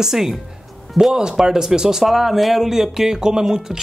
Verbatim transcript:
Assim, boa parte das pessoas falam, ah, Neroli é porque como é muito